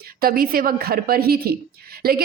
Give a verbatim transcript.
तभी से वह घर पर ही थी, लेकिन